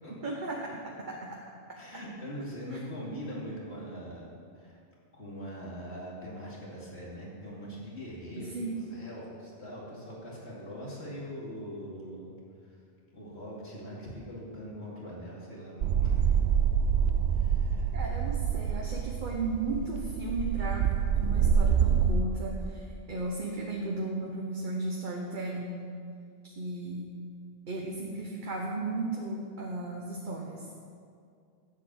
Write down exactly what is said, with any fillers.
Eu não sei, não combina muito com a, com a temática da série, né? Que tem um monte de guerreiros, Sim. elfos, tal, o pessoal casca grossa e o, o Hobbit lá que fica lutando contra o Anel, sei lá. Cara, eu não sei, eu achei que foi muito filme pra uma história tão curta. Eu sempre lembro do meu professor de storytelling, que ele simplificava muito as histórias.